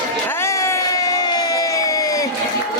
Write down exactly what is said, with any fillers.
Hey!